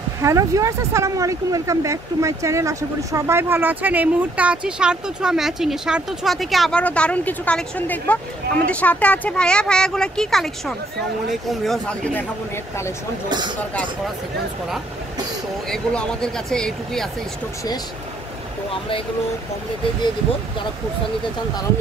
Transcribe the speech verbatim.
Hello viewers, আসসালামু আলাইকুম, welcome back to my channel. আশা করি সবাই ভালো আছেন। এই মুহূর্তে আছি সার্থ ছোঁয়া ম্যাচিংয়ে। সার্থ ছোঁয়া থেকে আবারও দারুণ কিছু কালেকশন দেখবো। আমাদের সাথে আছে ভাইয়া। ভাইয়াগুলো কি কালেকশন? আসসালামু আলাইকুম ভিউয়ার্স, আজকে দেখাবো নেট কালেকশন, জরি সুতার কাজ করা, সিকোয়েন্স করা। তো এগুলো আমাদের কাছে এইটুকুই আছে, স্টক শেষ। তো আমরা এগুলো কম রেটে দিয়ে দিব, যারা খুচরা নিতে চান তারাও